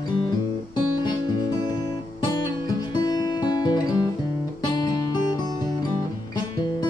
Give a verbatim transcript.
(no speech)